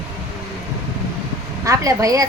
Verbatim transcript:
आपल्या भैया